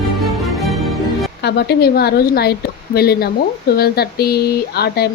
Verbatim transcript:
కాబట్టి మేము ఆ రోజు నైట్ వెళ్ళినాము ట్వెల్వ్ థర్టీ ఆ టైం